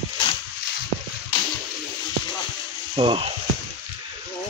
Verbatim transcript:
Oh.